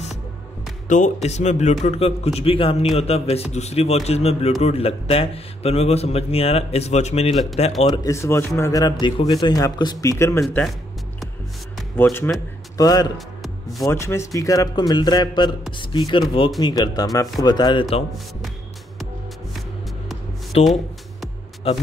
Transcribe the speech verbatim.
तो इसमें ब्लूटूथ का कुछ भी काम नहीं होता। वैसे दूसरी वॉचेस में ब्लूटूथ लगता है, पर मेरे को समझ नहीं आ रहा इस वॉच में नहीं लगता है। और इस वॉच में अगर आप देखोगे तो यहाँ आपको स्पीकर मिलता है वॉच में, पर वॉच में स्पीकर आपको मिल रहा है पर स्पीकर वर्क नहीं करता। मैं आपको बता देता हूँ। तो